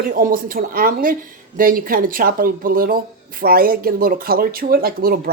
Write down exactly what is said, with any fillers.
it almost into an omelet. Then you kind of chop it up a little, fry it, get a little color to it, like a little brown.